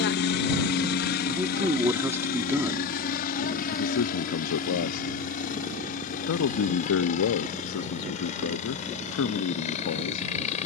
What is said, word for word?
We'll do what has to be done. The decision comes at last. That'll do me very well, says Mister Hoopdriver, terminating the pause.